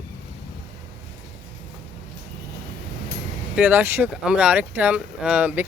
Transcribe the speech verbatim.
প্রিয় দর্শক, আমরা আরেকটা